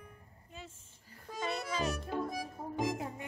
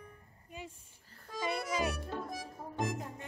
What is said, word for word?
よし、はいはい、今日にほんめだね。